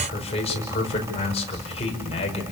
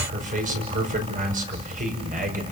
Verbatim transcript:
her face a perfect mask of hate and agony.